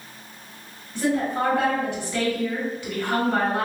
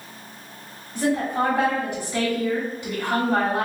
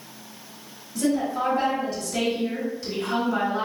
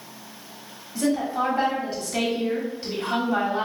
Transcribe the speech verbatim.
Isn't that far better than to stay here, to be hung by a